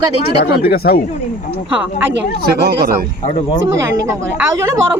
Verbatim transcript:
ଦେଇଛି ଦେଖନ୍ତୁ। ହଁ ଆଜ୍ଞା ସେ କଣ କରେ? ସେ ମୁଁ ଜାଣିନି କଣ କରେ। ଆଉ ଜଣେ ବରମ